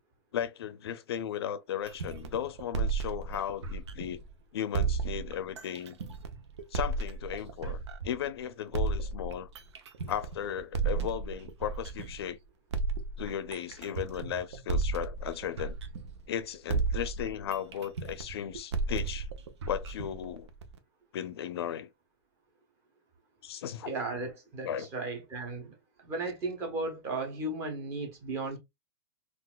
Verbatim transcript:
like you're drifting without direction. Those moments show how deeply humans need everything, something to aim for. Even if the goal is small, after evolving, purpose gives shape to your days, even when life feels short- uncertain. It's interesting how both extremes teach what you've been ignoring. Yeah, that's Sorry. that's right. And when I think about uh, human needs beyond